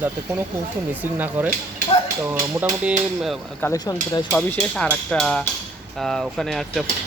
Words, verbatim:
যাতে কোনো পশু মিসিং না করে। তো মোটামুটি কালেকশন প্রায় সবই শেষ। আর একটা ওখানে একটা